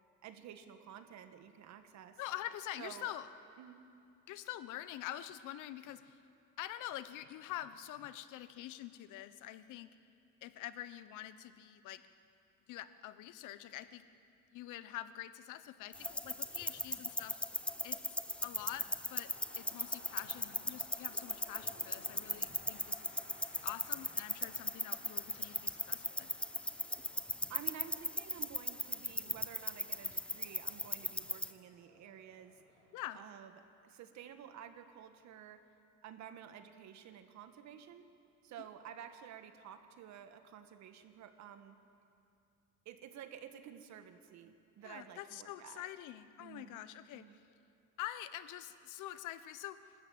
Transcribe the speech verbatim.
educational content that you can access. No, one hundred percent. So, you're still mm-hmm. you're still learning. I was just wondering because I don't know, like you you have so much dedication to this. I think if ever you wanted to be like do a research, like I think you would have great success with it. I think like with PhDs and stuff, it's a lot, but it's mostly passion. You just you have so much passion for this. I really think this is awesome, and I'm sure it's something that you will continue to be successful with. I mean, I'm thinking I'm going to be, whether or not I get a degree, I'm going to be working in the areas yeah. of sustainable agriculture, environmental education, and conservation. So I've actually already talked to a, a conservation pro, um it, it's like a, it's a conservancy that yeah, I'd like that's to work so exciting at. Oh mm-hmm. my gosh. Okay, I am just so excited for you. So